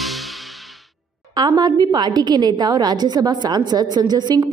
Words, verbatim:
आम आदमी पार्टी के नेता और राज्यसभा सांसद संजय सिंह